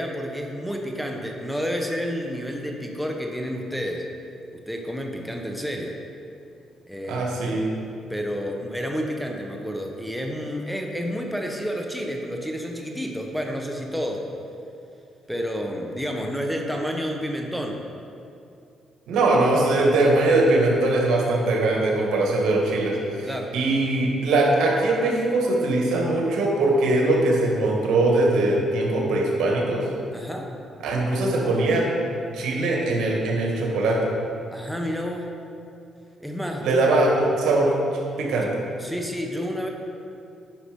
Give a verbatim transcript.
porque es muy picante. No debe ser el nivel de picor que tienen ustedes. Ustedes comen picante en serio. Eh, ah, sí. Pero era muy picante, me acuerdo. Y es, es, es muy parecido a los chiles. Los chiles son chiquititos. Bueno, no sé si todos. Pero, digamos, no es del tamaño de un pimentón. No, no, el tamaño del pimentón es bastante grande en comparación de los chiles. Claro. Y la, aquí en México se utiliza mucho porque es lo que se encontró desde tiempos prehispánicos. Ajá. Ah, incluso se ponía chile en el, en el chocolate. Ajá, mira vos. Es más, le daba un sabor picante. Sí, sí, yo una vez